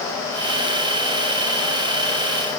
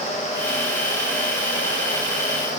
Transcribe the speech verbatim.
(no speech)